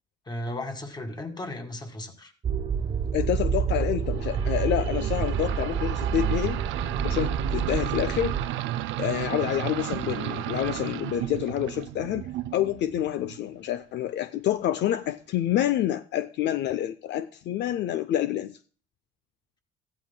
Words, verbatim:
آه واحد صفر للإنتر يا إما صفر صفر. انت اصلا متوقع الانتر مش آه لا انا الصراحه متوقع ممكن يكسب اتنين اتنين عشان تتاهل في الاخر. آه، يلعبوا يلعبوا مثلا يلعبوا مثلا بلنتيات ولا حاجه برشلونه تتاهل، او ممكن اتنين واحد برشلونه مش عارف. انا اتوقع برشلونه، اتمنى اتمنى الانتر، اتمنى من كل قلب الانتر.